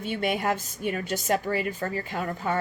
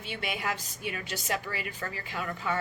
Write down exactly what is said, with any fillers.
you may have, you know, just separated from your counterpart.